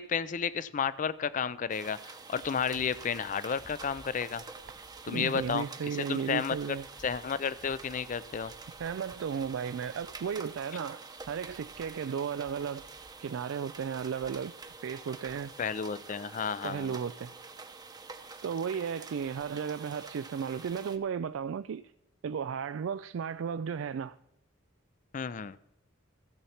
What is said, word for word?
Pencil एक smart work का काम करेगा और तुम्हारे लिए पेन हार्ड वर्क का काम करेगा। तुम ये बताओ, इसे तुम सहमत कर सहमत करते हो कि नहीं करते हो? सहमत तो हूँ भाई मैं। अब वही होता है ना, हर एक सिक्के के दो अलग अलग किनारे होते हैं, अलग अलग फेस होते हैं, पहलू होते हैं। हाँ हाँ पहलू होते हैं। तो वही है कि हर जगह पे हर चीज़ इस्तेमाल होती है। मैं तुमको ये बताऊंगा कि देखो हार्ड वर्क स्मार्ट वर्क जो है ना, हम्म